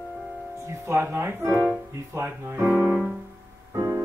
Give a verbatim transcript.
E flat ninth, B flat ninth.